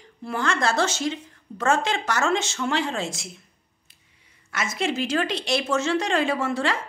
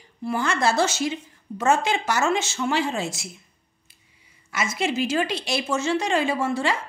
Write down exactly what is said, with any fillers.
মহাদ্বাদশীর ব্রতের পারণের সময় রয়েছে। আজকের ভিডিওটি এই পর্যন্ত রইল বন্ধুরা।